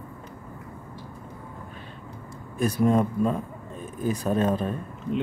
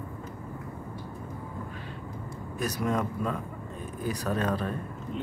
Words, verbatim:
इसमें अपना ये सारे आ रहा है।